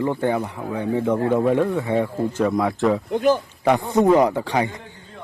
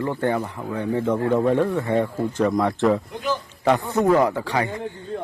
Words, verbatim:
落地嘛，我没到不到外头还或者嘛这，但输了的开。